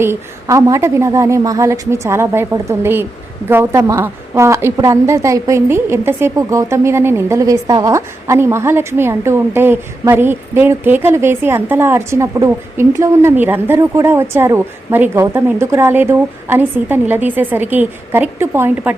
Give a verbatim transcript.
ఆ మాట వినగానే మహాలక్ష్మి చాలా భయపడుతుంది. గౌతమ వా ఇప్పుడు అందరిది అయిపోయింది, ఎంతసేపు గౌతమ్ మీద నేను నిందలు వేస్తావా అని మహాలక్ష్మి అంటూ ఉంటే, మరి నేను కేకలు వేసి అంతలా అరిచినప్పుడు ఇంట్లో ఉన్న మీరందరూ కూడా వచ్చారు, మరి గౌతమ్ ఎందుకు రాలేదు అని సీత నిలదీసేసరికి కరెక్ట్ పాయింట్ పట్టు